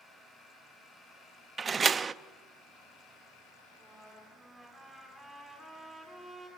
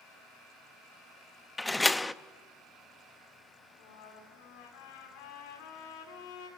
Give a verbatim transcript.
(no speech)